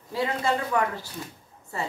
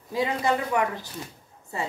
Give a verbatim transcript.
Maroon colour border వచ్చింది sorry.